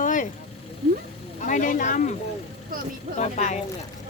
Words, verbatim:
เลยไม่ได้ลำต่อไป